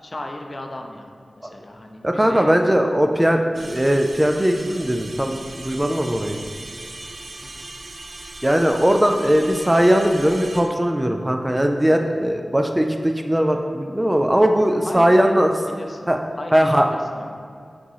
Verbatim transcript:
şair bir adam yani mesela. Hani ya kanka şey... bence o P M P eksik mi dedin? Tam duymadım ama orayı. Yani oradan e, bir Sahihan'ı biliyorum, bir patronu biliyorum kanka. Yani diğer e, başka ekipte kimler var bilmiyorum ama ama bu Sahihan'la ha, ha, ha,